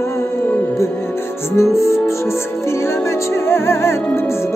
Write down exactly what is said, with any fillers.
Znów przez chwilę być jednym z